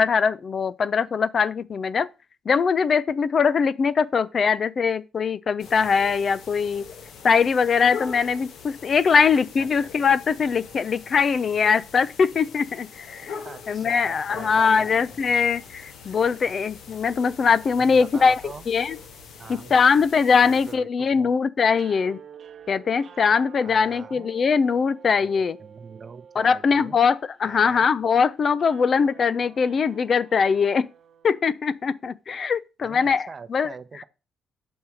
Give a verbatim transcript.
अठारह वो पंद्रह सोलह साल की थी मैं जब जब मुझे बेसिकली थोड़ा सा लिखने का शौक था यार, जैसे कोई कविता है या कोई शायरी वगैरह है, तो मैंने भी कुछ एक लाइन लिखी थी, उसके बाद तो फिर लिख, लिखा ही नहीं है आज तक। मैं, हाँ जैसे बोलते, मैं तुम्हें सुनाती हूँ, मैंने एक ही लाइन बताओ। लिखी है कि हाँ, चांद पे जाने के बिल्कुल। लिए नूर चाहिए। कहते हैं चांद पे जाने के हाँ, लिए नूर चाहिए, लोग और अपने चाहिए। हौस हाँ हाँ हौसलों को बुलंद करने के लिए जिगर चाहिए। तो मैंने अच्छा, बस, अच्छा है तो